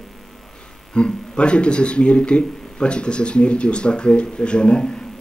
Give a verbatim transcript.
Hm. Pa ćete se smiriti, pa ćete se smiriti uz takve žene